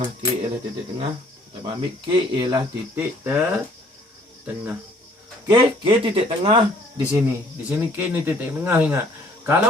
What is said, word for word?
K ialah titik tengah. Kita ambil K ialah titik te tengah. Okey, K titik tengah di sini. Di sini K ni titik tengah, ingat. Kalau